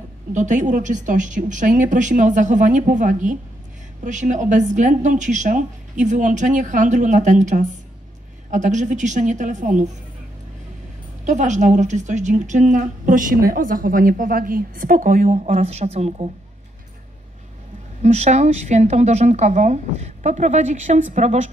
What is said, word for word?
do tej uroczystości uprzejmie prosimy o zachowanie powagi, prosimy o bezwzględną ciszę i wyłączenie handlu na ten czas, a także wyciszenie telefonów. To ważna uroczystość dziękczynna. Prosimy o zachowanie powagi, spokoju oraz szacunku. Mszę świętą dożynkową poprowadzi ksiądz proboszcz